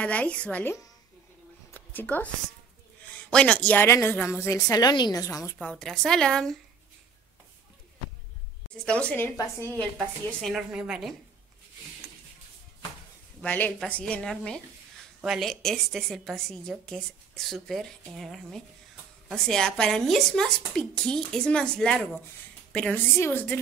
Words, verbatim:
Paradise, ¿vale? Chicos. Bueno, y ahora nos vamos del salón y nos vamos para otra sala. Estamos en el pasillo y el pasillo es enorme, ¿vale? Vale, el pasillo enorme. Vale, este es el pasillo que es súper enorme. O sea, para mí es más piqui, es más largo. Pero no sé si vosotros